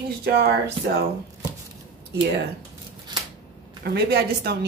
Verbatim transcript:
jar. So yeah, or maybe I just don't need